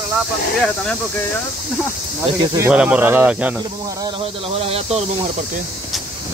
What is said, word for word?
Para mi vieja también porque ya... Es que se fue la morralada que anda. Le vamos a agarrar de las horas, de las horas allá todos lo vamos a repartir.